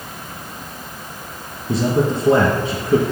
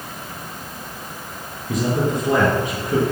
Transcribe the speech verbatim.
He's up at the flat, but you couldn't